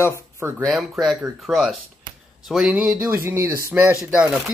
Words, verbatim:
enough for graham cracker crust. So what you need to do is you need to smash it down. Now,